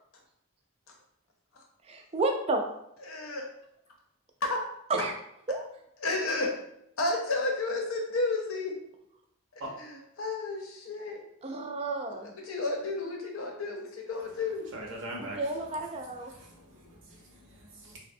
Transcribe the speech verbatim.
Letto. I told you it's a doozy. Oh, oh shit. Oh. What you gonna do? What you gonna do? What you gonna do? Sorry, that's our back. Okay, look, gotta go.